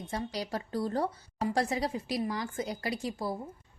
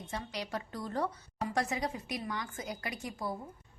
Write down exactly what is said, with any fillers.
Exam paper టూలో కంపల్సరీగా fifteen marks ఎక్కడికి పోవు.